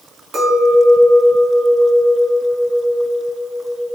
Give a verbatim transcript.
(no speech)